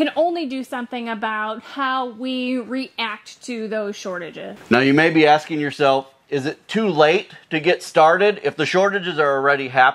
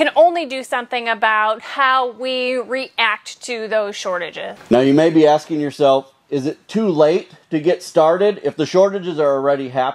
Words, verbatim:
can only do something about how we react to those shortages. Now you may be asking yourself, is it too late to get started if the shortages are already happening?